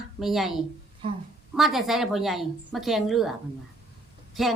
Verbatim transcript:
ไม่ใหญ่มาแต่ไสแล้วพ่อใหญ่มาแข่งเรือเพิ่นว่า